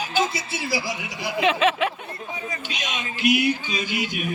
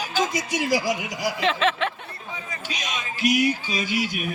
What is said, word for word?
কি করি রে